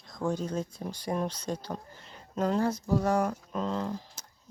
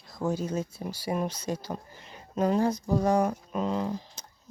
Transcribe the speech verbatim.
хворіли цим синуситом. Ну, в нас була